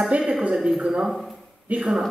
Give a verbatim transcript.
Sapete cosa dicono? Dicono